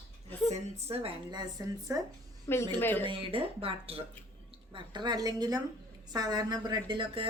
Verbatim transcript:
essence, vanilla essence, milk made, butter butter അല്ലെങ്കിലും സാധാരണ ബ്രെഡിലൊക്കെ